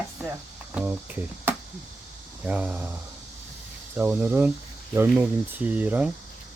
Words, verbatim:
했어요. 오케이. 야, 자 오늘은 열무김치랑